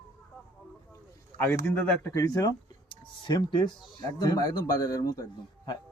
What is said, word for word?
আগের দিন দাদা একটা কেটেছিলাম, সেম টেস্ট একদম একদম বাজারের মতো একদম। হ্যাঁ